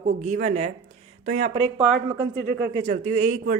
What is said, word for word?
को गिवन है, तो यहाँ पर एक पार्ट में कंसिडर करके चलती हूँ। ए इक्वल